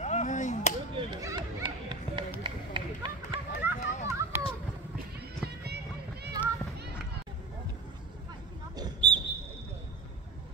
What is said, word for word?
Nein.